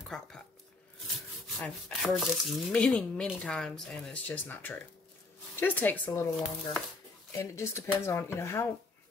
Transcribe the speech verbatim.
crock pot. I've heard this many, many times, and it's just not true. It just takes a little longer, and it just depends on, you know, how